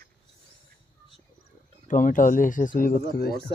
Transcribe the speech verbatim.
tomato হলে এসে চুরি করতে